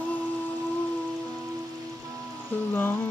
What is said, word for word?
alone.